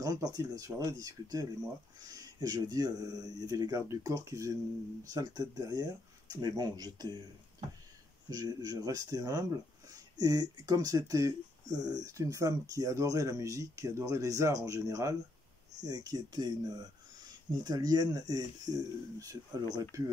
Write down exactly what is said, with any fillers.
grande partie de la soirée à discuter, elle et moi. Et je dis, euh, il y avait les gardes du corps qui faisaient une sale tête derrière. Mais bon, j'étais, j'ai resté humble. Et comme c'était euh, une femme qui adorait la musique, qui adorait les arts en général, et qui était une, une italienne, et euh, elle aurait pu